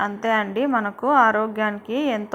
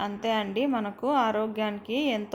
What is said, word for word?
అంతే అండి, మనకు ఆరోగ్యానికి ఎంతో